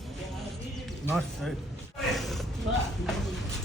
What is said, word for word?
Nice too.